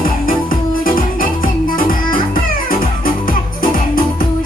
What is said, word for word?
(no speech)